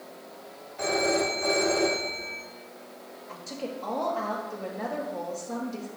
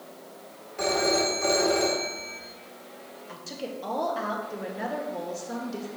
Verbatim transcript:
I took it all out through another hole some distance.